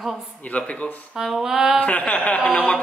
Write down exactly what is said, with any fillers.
house. ¿Y los pickles? I love pickles. No more